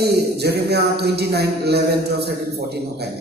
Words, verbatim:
Jeremiah twenty-nine, eleven, twelve, thirteen, fourteen. Okay.